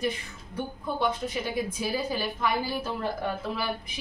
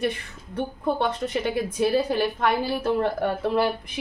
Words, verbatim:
যে দুঃখ কষ্ট সেটাকে ঝেড়ে ফেলে ফাইনালি তোমরা তোমরা